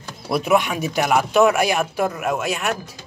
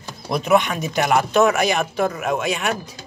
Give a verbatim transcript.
وتروح عند بتاع العطار، اي عطار او اي حد